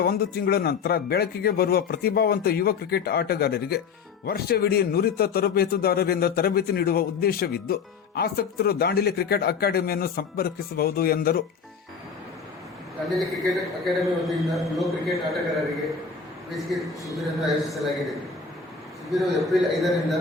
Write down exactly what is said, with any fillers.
ಒಂದು ತಿಂಗಳ ನಂತರ ಬೆಳಕಿಗೆ ಬರುವ ಪ್ರತಿಭಾವಂತ ಯುವ ಕ್ರಿಕೆಟ್ ಆಟಗಾರರಿಗೆ ವರ್ಷವಿಡೀ ನುರಿತ ತರಬೇತುದಾರರಿಂದ ತರಬೇತಿ ನೀಡುವ ಉದ್ದೇಶವಿದ್ದು ಆಸಕ್ತರು ದಾಂಡೇಲಿ ಕ್ರಿಕೆಟ್ ಅಕಾಡೆಮಿಯನ್ನು ಸಂಪರ್ಕಿಸಬಹುದು ಎಂದರು. ದಾಂಡೇಲಿ ಕ್ರಿಕೆಟ್ ಅಕಾಡೆಮಿ ವತಿಯಿಂದ ಯುವ ಕ್ರಿಕೆಟ್ ಆಟಗಾರರಿಗೆ ಬೇಸಿಗೆ ಶಿಬಿರವನ್ನು ಆಯೋಜಿಸಲಾಗಿದೆ. ಶಿಬಿರವು ಏಪ್ರಿಲ್ ಐದರಿಂದ